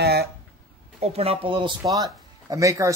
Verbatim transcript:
uh, open up a little spot and make our